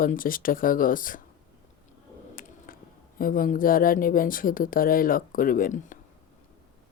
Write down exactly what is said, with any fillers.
পঞ্চাশ টাকা গজ, এবং যারা নেবেন শুধু তারাই লক করবেন।